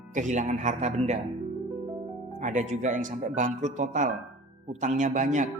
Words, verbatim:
kehilangan harta benda. Ada juga yang sampai bangkrut total, utangnya banyak,